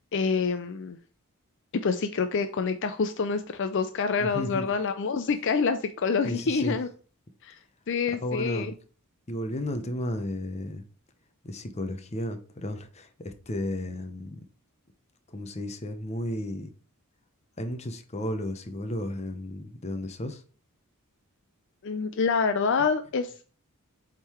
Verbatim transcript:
Em, y pues sí, creo que conecta justo nuestras dos carreras, ¿verdad? La música y la Sí, sí, psicología. sí. Sí, Ah, bueno, sí. y volviendo al tema de, de psicología, perdón, este, como se dice, es muy... Hay muchos psicólogos, psicólogos en- de donde sos. Mm, La verdad es